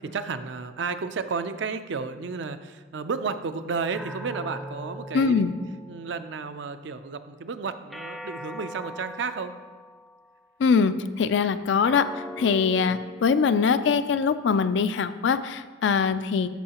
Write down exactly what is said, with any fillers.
Thì chắc hẳn nà ai cũng sẽ có những cái, kiểu như là, ờ, bước ngoặt của cuộc đời ấy, thì không biết là bạn có một cái, Ừm. ừm, lần nào mà, kiểu, gặp một cái bước ngoặt nó định hướng mình sang một trang khác không? Ừm, thiệt ra là có đó. Thì, à, với mình á, cái cái lúc mà mình đi học á, ờ, thì